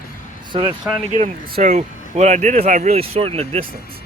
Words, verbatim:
So that's trying to get them. So what I did is I really shortened the distance.